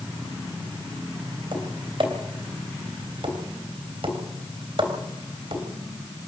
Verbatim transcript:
(no speech)